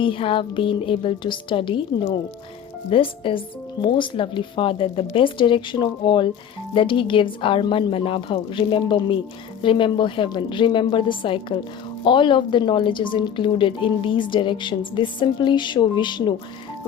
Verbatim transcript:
we have been able to study? No. This is most lovely Father, the best direction of all that He gives our Man Manabhav. Remember me, remember heaven, remember the cycle. All of the knowledge is included in these directions. They simply show Vishnu